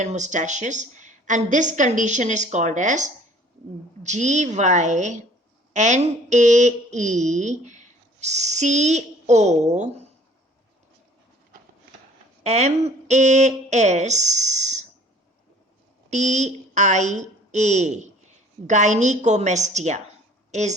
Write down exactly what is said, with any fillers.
mustaches, and this condition is called as G Y N A E C O M A S T I A. Gynecomastia is